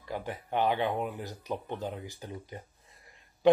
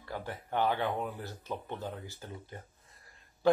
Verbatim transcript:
tehdään aika huolelliset lopputarkistelut ja